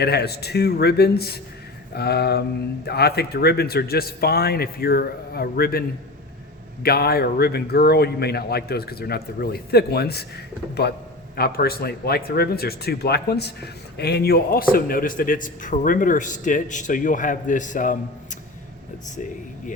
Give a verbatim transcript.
It has two ribbons. Um, I think the ribbons are just fine. If you're a ribbon guy or ribbon girl, you may not like those because they're not the really thick ones, but I personally like the ribbons. There's two black ones, and you'll also notice that it's perimeter stitched, so you'll have this, um, let's see, yeah.